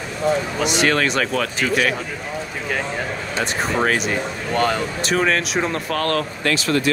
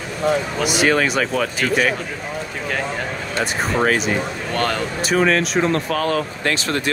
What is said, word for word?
The ceiling's like what, two K? two K, yeah. That's crazy. Wild. Tune in, shoot them the follow. Thanks for the deal.